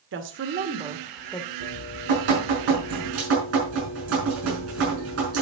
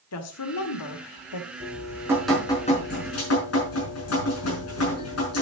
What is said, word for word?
Just remember that